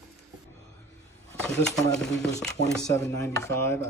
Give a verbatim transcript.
So this one I believe was twenty-seven ninety-five.